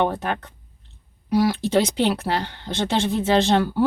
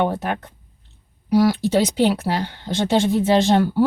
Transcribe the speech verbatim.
tak? I to jest piękne, że też widzę, że